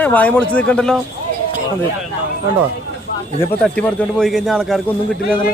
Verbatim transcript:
വായ മുളിച്ച് നിൽക്കണ്ടല്ലോ. അതെ കണ്ടോ, ഇതിപ്പോൾ തട്ടി പറിച്ചുകൊണ്ട് പോയി കഴിഞ്ഞാൽ ആൾക്കാർക്ക് ഒന്നും കിട്ടില്ല എന്നുള്ള